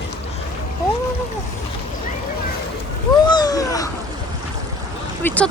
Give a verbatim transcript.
오. 우와. 미쳤다.